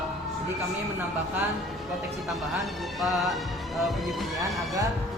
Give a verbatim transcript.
Jadi kami menambahkan proteksi tambahan berupa uh, bunyi-bunyian agar